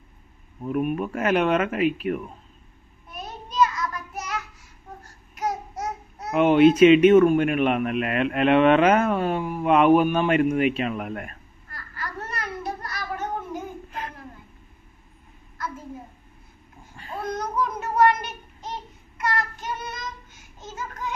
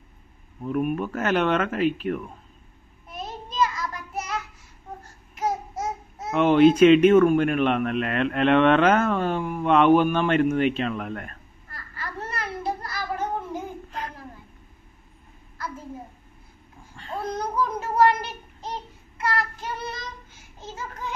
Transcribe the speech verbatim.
ഉറുമ്പൊക്കെ aloe vera കഴിക്കുമോ? ഓ ഈ ചെടി ഉറുമ്പിനുള്ളതാണല്ലേ. Aloe vera വാവ് വന്ന മരുന്ന് തേക്കാനുള്ള അല്ലേ?